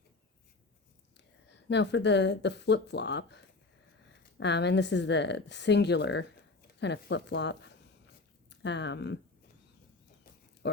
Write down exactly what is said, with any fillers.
Now for the, the flip-flop, um, and this is the singular kind of flip-flop, um,